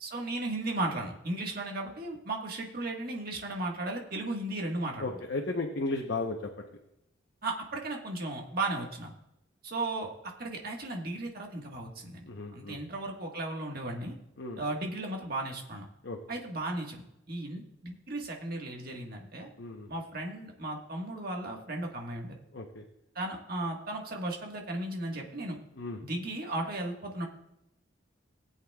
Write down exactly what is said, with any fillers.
So, నేను హిందీ మాట్లాడను. ఇంగ్లీష్‌లోనే కాబట్టి మాకు షిఫ్ట్ రూల్ ఏంటంటే ఇంగ్లీష్‌లోనే మాట్లాడాలి. తెలుగు, హిందీ రెండు మాట్లాడాలి. ఓకే. అయితే మీకు ఇంగ్లీష్ బాగొచ్చు అప్పటికి. ఆ! అప్పటికే నాకు కొంచెం బానే వచ్చు నాకు. సో, అక్కడికి యాక్చువల్లీ నాకు డిగ్రీ తర్వాత ఇంకా బాగా వచ్చిసిందండి. హుహు. అంతే ఇంటర్ వరకు ఒక లెవెల్‌లో ఉండేవాడిని. హ్మ్. ఆహ్, డిగ్రీలో మాత్రం బా నేర్చుకున్నాను. ఓకే. అయితే బా నేర్చుకున్నాను. ఈ ఇన్ డిగ్రీ సెకండ్ ఇయర్‌లో ఏటి జరిగిందంటే, హ్మ్. మా ఫ్రెండ్ మా తమ్ముడు వాళ్ళ ఫ్రెండ్ ఒక అమ్మాయి ఉండేది. ఓకే. తను ఆహ్, తను ఒకసారి బస్ స్టాప్ దగ్గర కనిపించిందని చెప్పి నేను హ్మ్. దిగి ఆటో ఎళ్ళిపోతున్నా